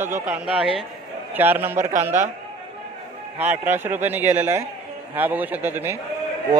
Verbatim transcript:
जो कांदा आहे चार नंबर कांदा हा अठराशे रुपयांनी गेलेला आहे. हा बघू शकता तुम्ही.